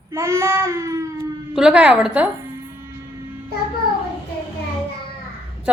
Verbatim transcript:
तुला काय आवडतं?